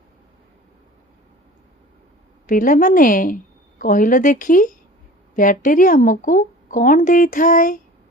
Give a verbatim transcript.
ପିଲାମାନେ କହିଲ ଦେଖି ବ୍ୟାଟେରୀ ଆମକୁ କ'ଣ ଦେଇଥାଏ?